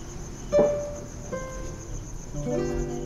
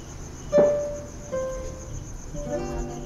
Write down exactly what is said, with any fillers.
(no speech)